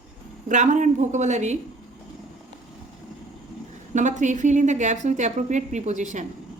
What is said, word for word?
Grammar and vocabulary. Number three, fill in the gaps with appropriate preposition.